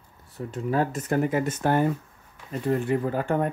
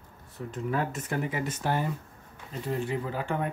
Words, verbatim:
So do not disconnect at this time. It will reboot automatically.